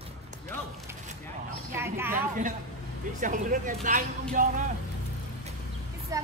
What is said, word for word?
Vô. Dài cao. Đi xong rồi nó cái tay không vô đó.